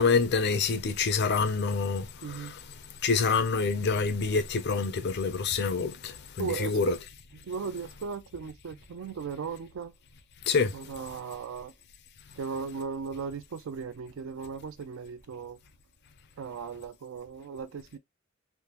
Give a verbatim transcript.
Sicuramente nei siti ci saranno mm-hmm. ci saranno già i biglietti pronti per le prossime volte, quindi Ora, figurati. Si parla di Ascalazzo, mi sta chiamando Veronica. Sì. Ora, che non, non, non ho risposto prima, mi chiedeva una cosa in merito alla, alla tesi